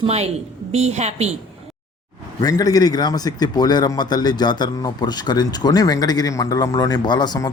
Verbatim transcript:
Smile, be happy. Venkatagiri గ్రామశక్తి Poleramma తల్లి జాతరను పురస్కరించుకొని వెంకటగిరి మండలంలోని బాలసముద్రం